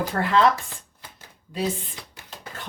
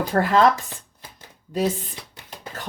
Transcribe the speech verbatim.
perhaps this